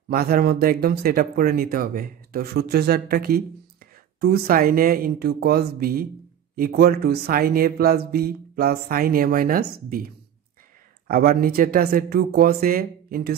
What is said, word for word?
মাথার মধ্যে একদম সেট আপ করে নিতে হবে। তো সূত্রচারটা কি, two sign A into cos B equal to sign A plus B plus sign A minus B. আবার নিচেরটা আছে টু কস এ ইন্টু